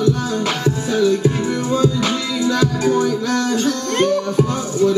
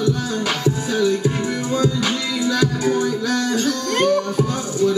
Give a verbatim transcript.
Tell her keep it one G, nine point nine.